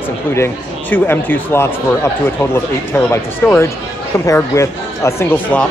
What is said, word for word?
including two M two slots for up to a total of eight terabytes of storage, compared with a single slot